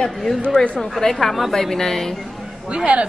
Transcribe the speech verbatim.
I have to use the restroom, so they call my baby name. We had a